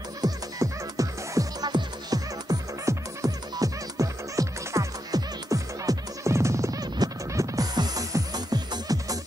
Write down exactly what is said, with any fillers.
(no speech)